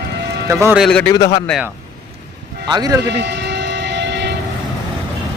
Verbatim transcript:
चल ਤੁਹਾਨੂੰ ਰੇਲ ਗੱਡੀ ਵੀ ਦਿਖਾਉਂਦੇ ਆ। ਆ ਗਈ ਰੇਲ ਗੱਡੀ।